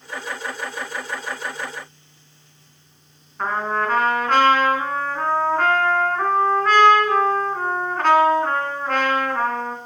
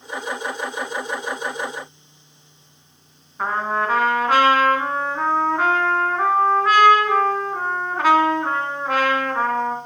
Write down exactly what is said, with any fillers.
(no speech)